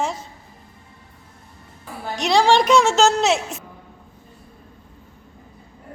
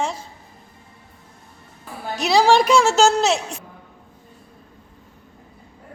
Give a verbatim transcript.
İrem arkanda dönme.